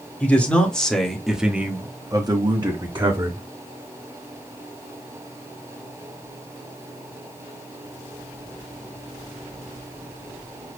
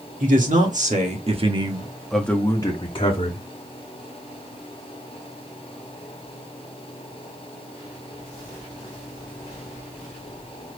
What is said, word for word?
He does not say if any of the wounded recovered.